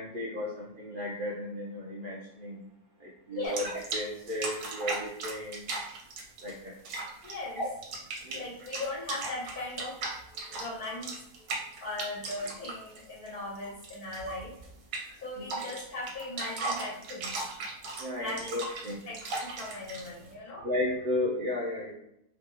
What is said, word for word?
romantic or something like that, and then you're imagining like you are the princess, you are the king, like that. Yes, like we don't have that kind of romance or the thing in the novels in our life. So we just have to imagine that thing Yeah, rather than interesting. expecting from anyone, you know? Like, uh, yeah, yeah, yeah.